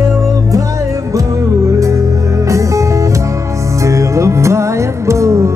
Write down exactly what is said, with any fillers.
Still a flying boat.